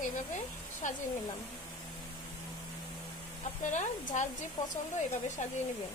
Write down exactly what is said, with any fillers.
এইভাবে সাজিয়ে নিলাম। আপনারা যার যে পছন্দ এভাবে সাজিয়ে নেবেন।